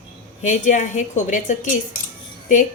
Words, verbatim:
हे जे आहे खोबऱ्याचं किस ते